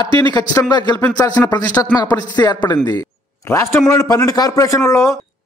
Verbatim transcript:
పార్టీని ఖచ్చితంగా గెలిపించాల్సిన ప్రతిష్టాత్మక పరిస్థితి ఏర్పడింది. రాష్ట్రంలోని పన్నెండు కార్పొరేషన్లలో